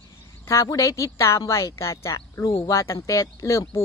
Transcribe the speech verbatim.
ถ้าผู้ใดติดตามไว้ก็จะรู้ว่าตั้งแต่เริ่มปลูก